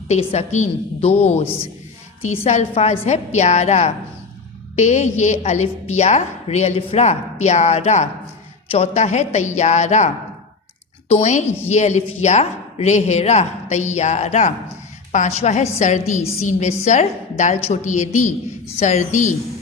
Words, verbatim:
ते सकीन दोस्त। तीसरा अल्फाज है प्यारा, पे ये अलिफ पिया रे अलिफ रा प्यारा। चौथा है तैयारा, तोए ये अलिफ या रे हेरा तैयारा। पांचवा है सर्दी, सीन में सर दाल छोटी ये दी सर्दी।